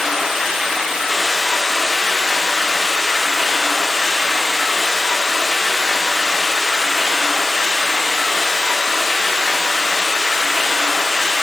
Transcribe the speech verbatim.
(no speech)